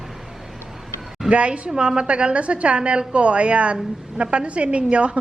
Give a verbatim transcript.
Guys, yung mga matagal na sa channel ko, ayan, napansin ninyo.